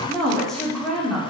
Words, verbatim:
No, it's your grandmother.